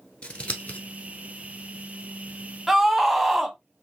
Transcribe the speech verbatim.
(no speech)